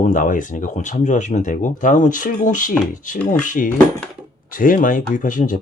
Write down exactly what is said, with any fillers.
나와 있으니까 그건 참조하시면 되고, 다음은 칠십 씨 칠십 씨 제일 많이 구입하시는 제품